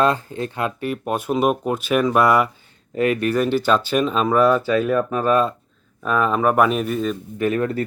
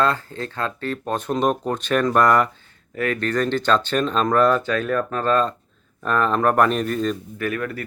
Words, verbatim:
এই খাটটি পছন্দ করছেন বা এই ডিজাইনটি চাচ্ছেন, আমরা চাইলে আপনারা আমরা বানিয়ে ডেলিভারি